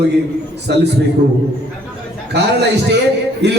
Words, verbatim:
ಸಲ್ಲಿಸಬೇಕು. ಕಾರಣ ಇಷ್ಟೇ. ಇಲ್ಲಿ